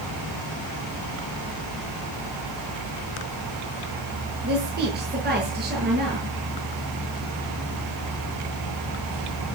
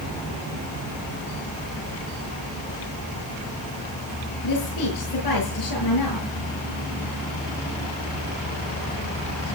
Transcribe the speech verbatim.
This speech sufficed to shut my mouth.